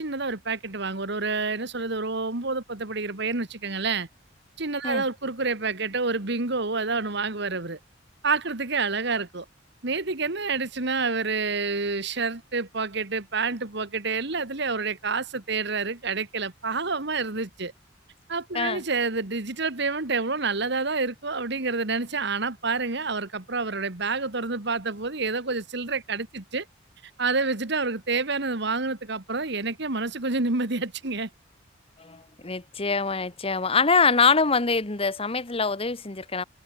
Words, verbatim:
சின்னதா ஒரு பாக்கெட் வாங்குவோம். ஒரு என்ன சொல்றது ஒரு ஒன்பது, பத்து படிக்கிற பையன்னு வச்சுக்கோங்களேன். சின்னதா ம். ஏதாவது ஒரு குர்குரே பாக்கெட்டோ, ஒரு பிங்கோவோ ஏதாவது ஒண்ணு வாங்குவாரு அவரு. பார்க்கறதுக்கே அழகா இருக்கும். நேத்திக்கு என்ன ஆயிடுச்சுன்னா, அவரு ஷர்ட்டு பாக்கெட்டு, பேண்ட் பாக்கெட்டு எல்லாத்துலயும் அவருடைய காச தேடுறாரு. கிடைக்கல. பாவமா இருந்துச்சு. அப்ப ஆ. நினைச்சேன், இது டிஜிட்டல் பேமெண்ட் எவ்வளோ நல்லதா தான் இருக்கும் அப்படிங்கிறத நினைச்சேன். ஆனா பாருங்க, அவருக்கு அப்புறம் அவருடைய பேக்க தொறந்து பார்த்தபோது ஏதோ கொஞ்சம் சில்லறை கிடைச்சிச்சு. அத வச்சுட்டு அவருக்கு தேவையானது வாங்குனதுக்கு அப்புறம் எனக்கே மனசு கொஞ்சம் நிம்மதியாச்சுங்க. நிச்சயமா, நிச்சயமா. ஆனா நானும் வந்து இந்த சமயத்துல உதவி செஞ்சிருக்கேன்.